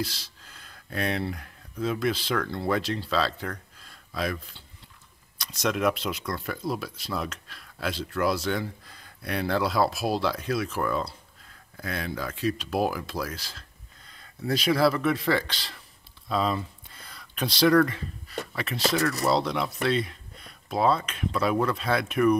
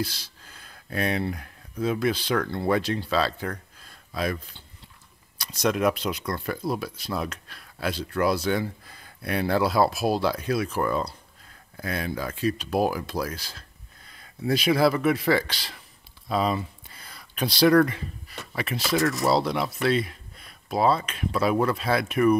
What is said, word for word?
and there'll be a certain wedging factor. I've set it up so it's going to fit a little bit snug as it draws in, and that'll help hold that helicoil and uh, keep the bolt in place. And this should have a good fix. Um, considered, I considered welding up the block, but I would have had to